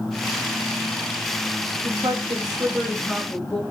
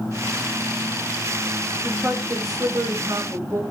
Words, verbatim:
It's like considered a topic.